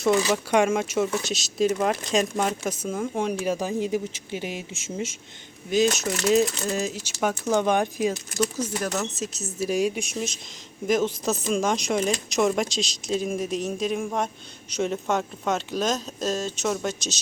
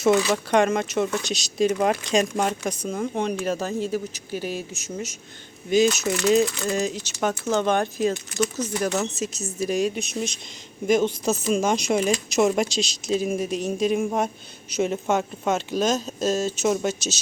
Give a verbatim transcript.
Çorba, karma çorba çeşitleri var. Kent markasının on liradan yedi buçuk liraya düşmüş. Ve şöyle e, iç baklava var. Fiyatı dokuz liradan sekiz liraya düşmüş. Ve ustasından şöyle çorba çeşitlerinde de indirim var. Şöyle farklı farklı e, çorba çeşitleri.